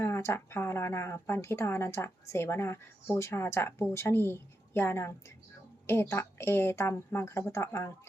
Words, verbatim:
นาจะพารานาปันทิตานันจะเสวนาบูชาจะปูชนียานังเอตะเอตัมมังคลพุตตะมัง